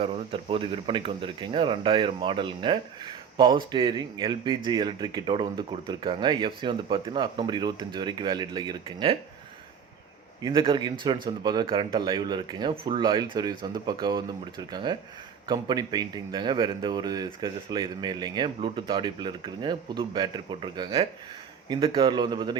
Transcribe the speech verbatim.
Car வந்து தற்போது விற்பனைக்கு வந்திருக்குங்க. ரெண்டாயிரம் மாடலுங்க. பவர் ஸ்டேரிங் எல்பிஜி எலக்ட்ரிக் கிட்டோடு வந்து கொடுத்துருக்காங்க. எஃப்சி வந்து பார்த்திங்கன்னா அக்டோபர் இருபத்தஞ்சி வரைக்கும் வேலிடில் இருக்குங்க. இந்த காருக்கு இன்சூரன்ஸ் வந்து பார்த்தா கரண்ட்டாக லைவில் இருக்குங்க. ஃபுல் ஆயில் சர்வீஸ் வந்து பக்காவாக வந்து முடிச்சிருக்காங்க. கம்பெனி பெயிண்டிங் தாங்க, வேறு எந்த ஒரு ஸ்க்ராச்சஸ்லாம் எதுவுமே இல்லைங்க. ப்ளூடூத் ஆடியோவில் இருக்குதுங்க. புது பேட்டரி போட்டிருக்காங்க. இந்த காரில் வந்து பார்த்திங்கன்னா